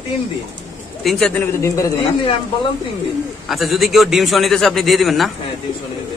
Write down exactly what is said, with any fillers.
তিন দিন তিন চার দিনের ভিতরে ডিম পেরে দেবেন? তিন দিন আমি বললাম তিন দিন। আচ্ছা যদি কেউ ডিম সহ নিতে চায় আপনি দিয়ে দিবেন না? হ্যাঁ ডিম সহ নিতে